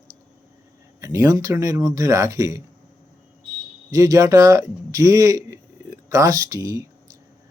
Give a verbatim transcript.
নিয়ন্ত্রণের মধ্যে রাখে যে যাটা যে কাজটি